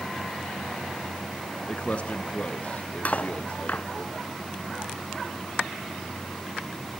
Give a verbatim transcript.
The clustered growth.